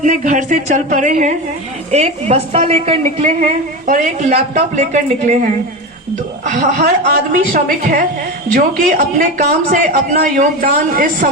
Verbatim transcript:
अपने घर से चल पड़े हैं, एक बस्ता लेकर निकले हैं और एक लैपटॉप लेकर निकले हैं। हर आदमी श्रमिक है जो कि अपने काम से अपना योगदान इस